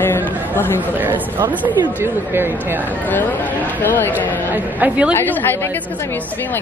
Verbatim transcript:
And nothing for theirs. Honestly, you do look very tan. Really? I feel like I am. I, I feel like I, just, I think it's because I'm used to being like